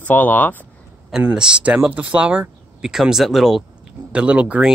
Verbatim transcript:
fall off, and then the stem of the flower becomes that little, the little green